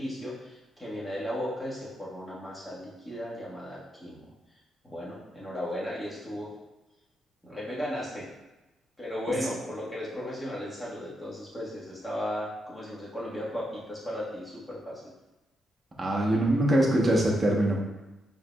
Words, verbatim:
que viene de la boca y se forma una masa líquida llamada quimo. Bueno, enhorabuena, ahí estuvo. Ahí me ganaste. Pero bueno, por lo que eres profesional en salud, entonces pues eso estaba, como decimos en Colombia, papitas para ti, súper fácil. Ah, yo nunca había escuchado ese término.